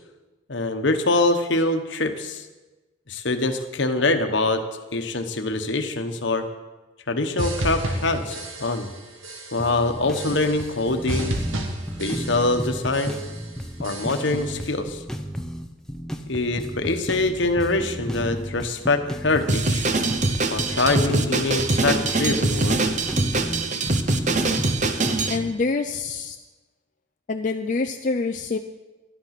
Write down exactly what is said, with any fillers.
And virtual field trips. Students can learn about Asian civilizations or traditional craft hands-on, while also learning coding, visual design, or modern skills. It creates a generation that respects heritage while thriving in a tech-driven world. And there's and then there's the recip-